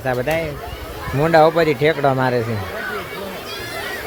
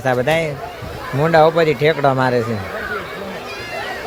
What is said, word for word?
બધા મુંડા ઉપરથી ઠેકડો મારે છે.